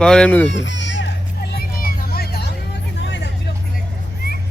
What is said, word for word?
ভালো এমনি